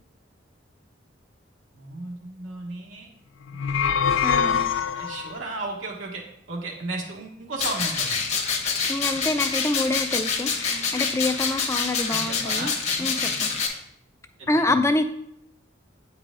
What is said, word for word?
షూరా okay okay okay okay next ఇంకో song ఉంటుంది అంతే నాకైతే మూడే తెలుసు అంటే ప్రియతమ సాంగ్ అది బాగుంటుంది చెప్పండి అబ్బని